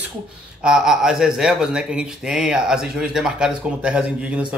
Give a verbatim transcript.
a, a, as reservas, né, que a gente tem, as regiões demarcadas como terras indígenas